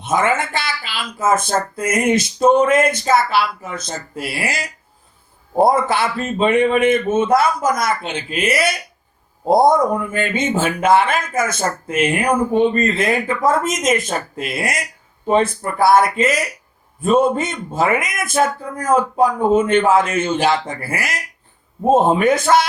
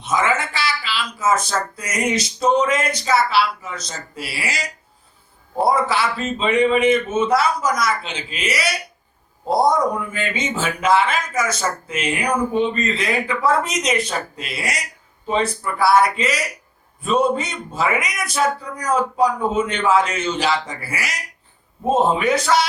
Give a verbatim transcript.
भरण का काम कर सकते हैं, स्टोरेज का काम कर सकते हैं और काफी बड़े बड़े गोदाम बना करके और उनमें भी भंडारण कर सकते हैं, उनको भी रेंट पर भी दे सकते हैं। तो इस प्रकार के जो भी भरणी नक्षत्र में उत्पन्न होने वाले जो जातक हैं वो हमेशा